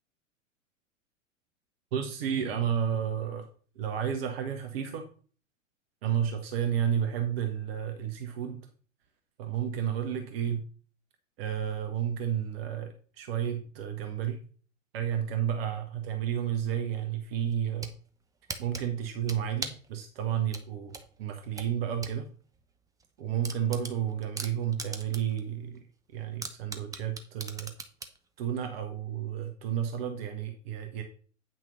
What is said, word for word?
بصي انا لو عايزه حاجه خفيفه، انا شخصيا يعني بحب ال- السي فود. فممكن اقول لك ايه، آه ممكن آه شويه جمبري، ايا كان بقى هتعمليهم ازاي. يعني في آه، ممكن تشويهم عادي، بس طبعا يبقوا مخليين بقى وكده. وممكن برضو جنبيهم تعملي يعني سندوتشات آه، تونة أو تونة سلad، يعني يا يا